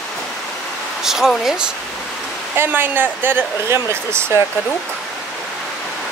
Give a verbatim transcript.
schoon is. En mijn uh, derde remlicht is uh, caduc.